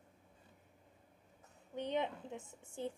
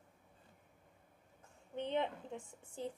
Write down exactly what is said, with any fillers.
clear this see